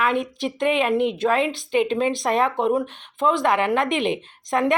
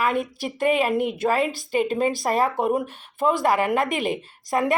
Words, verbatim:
आणि चित्रे यांनी joint statement सह्या करून फौजदारांना दिले. संध्या